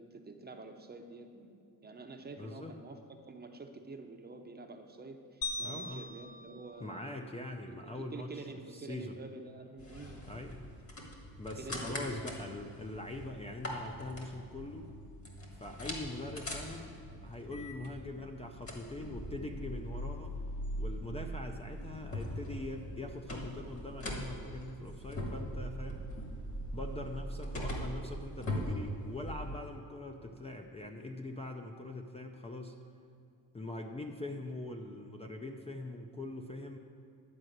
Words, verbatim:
تت- تلعب على الاوفسايد ديت. يعني انا شايف ان هو كان بالظبط. موفق في ماتشات كتير اللي هو بيلعب على الاوفسايد. يعني اه ماتش اه الريال اللي هو معاك يعني مع اول كيليان ماتش في كيليان السيزون. امبابي ده. م- م. ايوه. بس كيليان خلاص امبابي. بقى ال- اللعيبه، يعني انت عملتها الموسم كله، فاي مدرب تاني هيقول للمهاجم ارجع خطوتين وابتدي اجري من وراها، والمدافع ساعتها هيبتدي ياخد خطوتين قدامك عشان تجري في الاوفسايد. فانت فاهم، بدر نفسك واخر نفسك وانت بتجري، والعب بعد ما الكره تتلعب، يعني اجري بعد ما الكره تتلعب خلاص. المهاجمين فهموا والمدربين فهموا وكله فهم